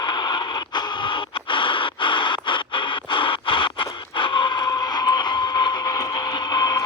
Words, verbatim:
(no speech)